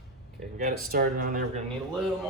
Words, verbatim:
Okay, got it started on there. We're gonna need a little more.